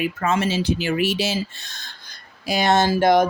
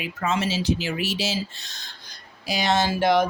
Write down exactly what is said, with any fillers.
very prominent in your reading. And uh,